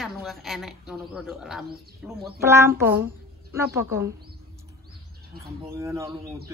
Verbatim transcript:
anu enek ngono produk lumut. Pelampung. Napa, Kong? Kampung ana lumut.